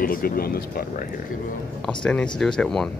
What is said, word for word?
little Goodwill in this putt right here. All Stan needs to do is hit one.